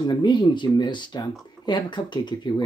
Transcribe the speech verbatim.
The meeting's you missed, um, hey, have a cupcake if you will.